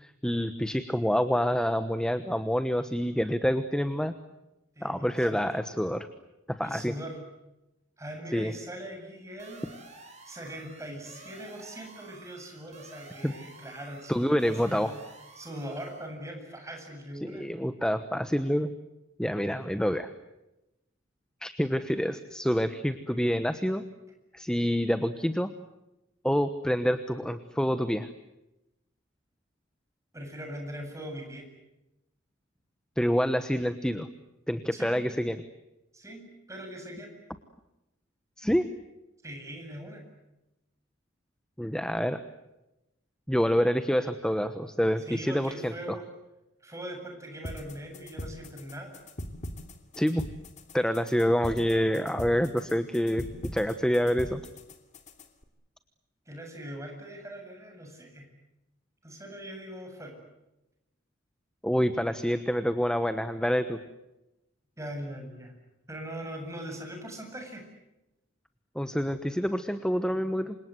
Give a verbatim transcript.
el pichí como agua, amoníaco, amonio, así, caleta de cuestiones más. No, Eh, prefiero la, el sudor. Está el fácil. sudor. A ver, mira, y Sí. sale aquí que el setenta y siete por ciento prefirió el sudor, o sea que, claro, el ¿Tú qué sudor, hubieras votado? sudor también fácil, de una. Sí, puta, fácil, loco. Ya, mira, me toca. ¿Qué prefieres? ¿Sumergir tu pie en ácido, así de a poquito, o prender tu, en fuego tu pie? Prefiero prender el fuego mi pie. Pero igual así lentito. Tienes que esperar a que se Sí, queme. sí, pero que se quede. ¿Sí? Sí, de una. Ya, a ver. Yo lo hubiera elegido eso en todo caso. Sí, porque el fuego, setenta y siete por ciento. el fuego después te quema los nervios y ya no sientes nada. Sí, pues. Pero él ha sido como que, a ver, no sé qué chacal sería ver eso. El ácido igual te deja la cagada, no sé. Entonces no, yo digo fuego. Uy, para la siguiente me tocó una buena. Dale tú. Ya, ya, ya. Pero no, no, no te salió el porcentaje. Un setenta y siete por ciento votó lo mismo que tú.